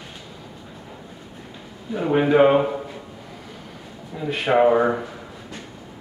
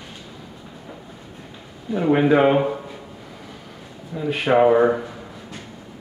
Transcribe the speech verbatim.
Got a window and a shower.